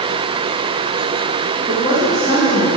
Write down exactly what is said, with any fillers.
It wasn't sunny enough.